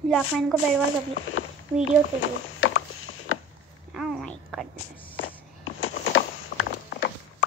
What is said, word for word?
ब्लॉकमैन को पहले बार वीडियो के लिए। Oh my goodness.